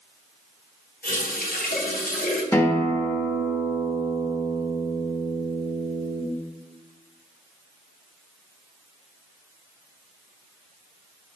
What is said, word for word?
(no speech)